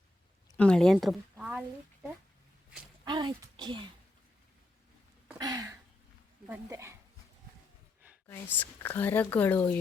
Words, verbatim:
ಮಳೆ ಅಂತೂ ಕಾಲಿಟ್ಟು ಆಯ್ಕೆ ಬಂದೆ ಗೈಸ್ ಕರಗಳು